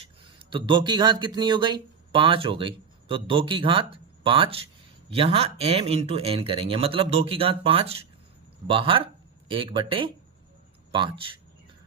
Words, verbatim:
तो दो की घात कितनी हो गई, पांच हो गई, तो दो की घात पांच, यहां m इंटू एन करेंगे, मतलब दो की घात पांच बाहर एक बटे पांच,